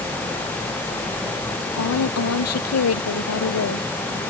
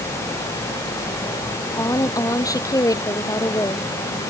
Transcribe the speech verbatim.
On and on she carried her without a word.